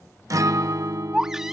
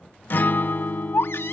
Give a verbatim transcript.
(no speech)